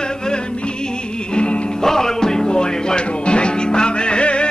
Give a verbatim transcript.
de mí. No le único y bueno. Me quita de